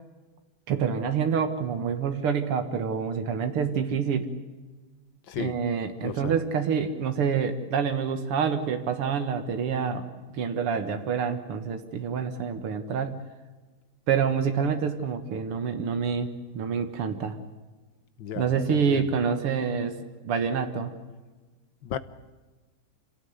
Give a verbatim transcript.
que termina siendo como muy folclórica, pero musicalmente es difícil. Sí, Eh, lo sé. Entonces casi, no sé, dale, me gustaba lo que pasaba en la batería viéndola desde afuera, entonces dije, bueno, está bien, voy a entrar. Pero musicalmente es como que no me, no me, no me encanta. No Ya, sé si entiendo. conoces Vallenato.